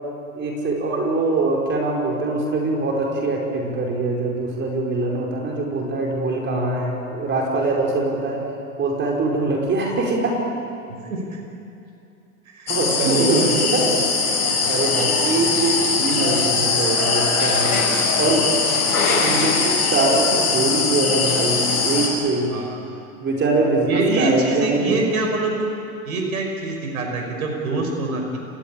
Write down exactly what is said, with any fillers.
एक से और वो क्या नाम बोलते हैं, उसने भी बहुत अच्छी एक्टिंग करी है, जो दूसरा जो विलन होता है ना, जो बोलता है ढोल कहाँ है, राजपाल यादव से बोलता है, बोलता है तू ढोलकिया है क्या? और संजय दत्त बोलता है, अरे भाई एक सीन है उसमें तो यार क्या कहूँ। और मूवी स्टार की स्टोरी जो है भाई, एक से एक बेचारे ये बिजनेस का ये चीज आइडिया एक ये लेके। क्या बोलो तुम, ये क्या एक चीज दिखाता है कि जब दोस्त हो ना